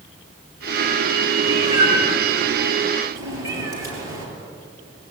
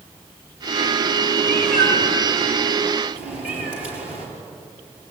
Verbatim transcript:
(no speech)